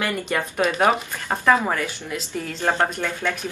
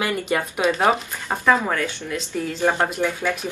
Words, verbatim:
Μένει και αυτό εδώ. Αυτά μου αρέσουν στις λαμπάδες Life Flex.